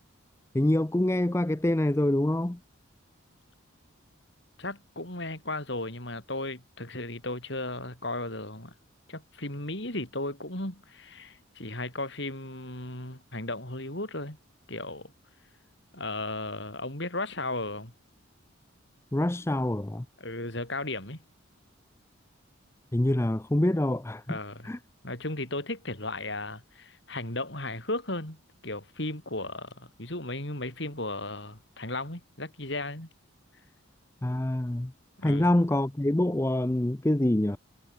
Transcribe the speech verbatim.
Hình như ông cũng nghe qua cái tên này rồi đúng không? Chắc cũng nghe qua rồi nhưng mà tôi thực sự thì tôi chưa coi bao giờ không ạ. Chắc phim Mỹ thì tôi cũng chỉ hay coi phim hành động Hollywood thôi. Kiểu ờ, ông biết Rush Hour không? Rush Hour à? Ừ, giờ cao điểm ấy. Hình như là không biết đâu. Ờ, nói chung thì tôi thích thể loại à, hành động hài hước hơn, kiểu phim của ví dụ mấy mấy phim của Thành Long ấy, Jackie Chan ấy. À, Thành Ừ. Long có cái bộ um, cái gì nhỉ?